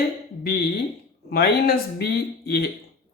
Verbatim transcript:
B minus BA